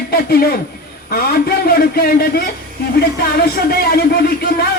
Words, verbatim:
ഘട്ടത്തിലും ആദ്യം കൊടുക്കേണ്ടത് ഇവിടുത്തെ അവശത അനുഭവിക്കുന്ന